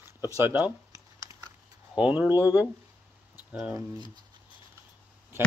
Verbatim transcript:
upside down, Honor logo, um,